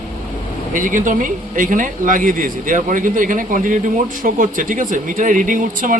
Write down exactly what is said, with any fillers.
এই যে কিন্তু আমি এইখানে লাগিয়ে দিয়েছি, দেওয়ার পরে কিন্তু এখানে কন্টিনিউটি মোড শো করছে, ঠিক আছে। মিটারে রিডিং উঠছে মানে